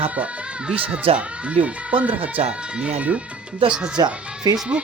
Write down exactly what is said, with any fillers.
Apa, बीस हजार लिऊ, पंद्रह हजार, नया लिऊ, दस हजार। फेसबुक